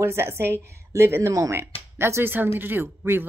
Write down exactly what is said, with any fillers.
what does that say? Live in the moment. That's what he's telling me to do. Relive